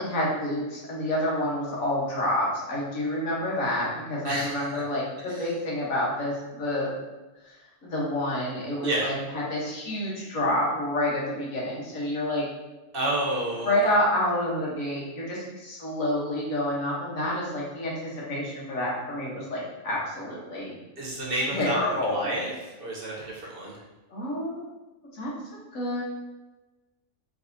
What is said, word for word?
had leeks, and the other one was all drops. I do remember that because I remember, like, the big thing about this the the one, it was, Yeah. like, had this huge drop right at the beginning, so you're, like right Oh. out out of the gate, you're just slowly going up, and that is, like the anticipation for that for me was, like, absolutely Is the name of that one terrible. Goliath, or is that a different one? Oh, that's a good